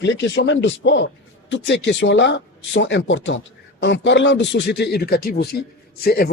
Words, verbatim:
les questions même de sport. Toutes ces questions-là sont importantes. En parlant de société éducative aussi, c'est